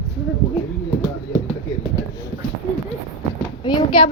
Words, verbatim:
view क्या